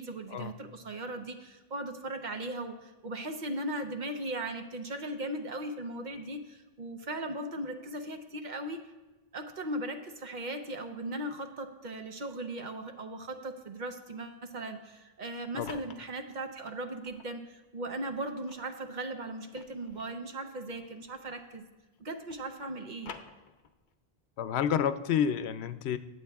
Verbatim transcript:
والفيديوهات آه. القصيرة دي، باقعد أتفرّج عليها و وباحس إن أنا دماغي يعني بتنشغل جامد أوي في المواضيع دي، وفعلًا بافضل مركّزة فيها كتير أوي، أكتر ما باركّز في حياتي أو بإن أنا أخطّط لشغلي أو أو أخطّط في دراستي مثلًا. آآ مثلًا طبعًا. الامتحانات بتاعتي قرّبت جدًا، وأنا برضه مش عارفة أتغلّب على مشكلة الموبايل، مش عارفة أذاكر، مش عارفة أركّز، بجد مش عارفة أعمل إيه. طب هل جرّبتِ إن أنتِ